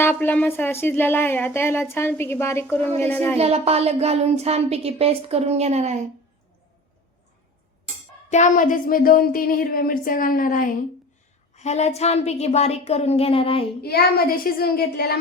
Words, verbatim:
आपला मसाला शिजलेला आहे. आता याला छानपैकी बारीक करून घेणार आहे. शिजलेला पालक घालून छानपैकी पेस्ट करून घेणार आहे. त्यामध्येच मी दोन तीन हिरव्या मिरच्या घालणार आहे. ह्याला छानपैकी बारीक करून घेणार आहे. यामध्ये शिजून घेतलेला